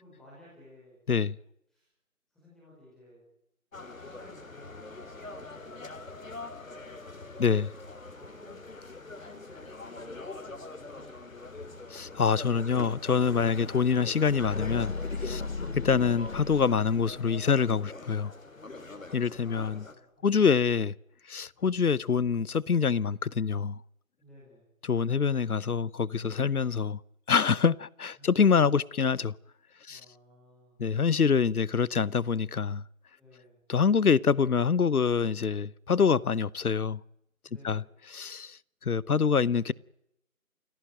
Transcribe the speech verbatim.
좀 만약에 네. 선생님한테 이제 네. 아 저는요. 저는 만약에 돈이랑 시간이 많으면 일단은 파도가 많은 곳으로 이사를 가고 싶어요. 이를테면 호주에 호주에 좋은 서핑장이 많거든요. 네네. 좋은 해변에 가서 거기서 살면서 서핑만 하고 싶긴 하죠. 아. 네 현실은 인제 그렇지 않다 보니까 네. 또 한국에 있다 보면 한국은 이제 파도가 많이 없어요. 진짜 네. 그 파도가 있는 게